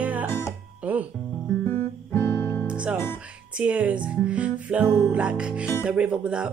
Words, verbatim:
Yeah. Mm. So tears flow like the river without